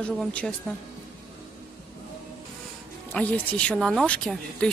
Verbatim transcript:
скажу вам честно. А есть еще на ножке.